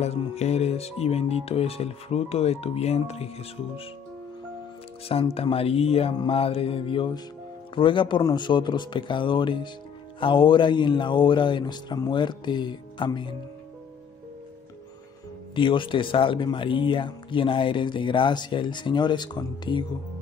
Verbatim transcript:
las mujeres, y bendito es el fruto de tu vientre, Jesús. Santa María, Madre de Dios, ruega por nosotros pecadores, ahora y en la hora de nuestra muerte. Amén. Dios te salve María, llena eres de gracia, el Señor es contigo.